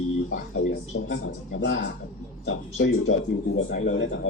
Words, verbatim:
發後人送黑牛陳咁啦，就唔需要再照顧個仔女咧，就可以。